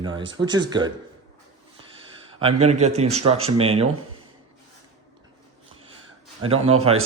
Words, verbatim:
nice, which is good. I'm gonna get the instruction manual. I don't know if I